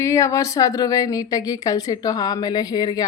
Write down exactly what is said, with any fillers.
three hours ಆದ್ರೂ ನೀಟಾಗಿ ಕಲಸಿಟ್ಟು ಆಮೇಲೆ ಹೇರಿಗೆ